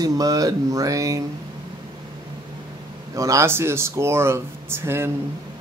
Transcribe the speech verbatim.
mud and rain. And when I see a score of ten